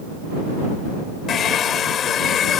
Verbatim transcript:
(no speech)